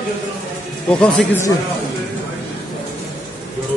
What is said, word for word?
doksan sekizinci